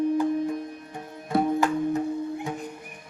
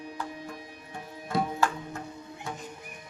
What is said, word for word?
(no speech)